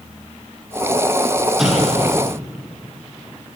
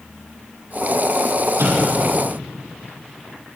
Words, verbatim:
(no speech)